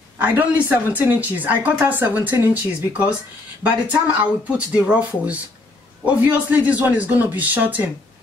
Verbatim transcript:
I don't need seventeen inches. I cut out seventeen inches because by the time I will put the ruffles, obviously this one is going to be shortened.